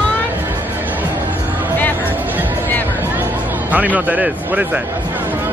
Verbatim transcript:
Never. Never. I don't even know what that is. What is that?